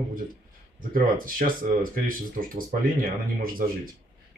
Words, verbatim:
будет закрываться. Сейчас, скорее всего, из-за того, что воспаление, она не может зажить.